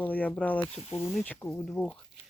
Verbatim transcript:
Я брала цю полуничку у двох